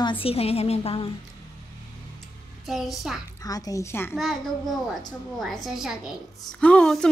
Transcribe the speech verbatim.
帮我吃一颗元宵面包吗？等一下。好，等一下。那如果我吃不完，剩下给你吃。哦，怎么？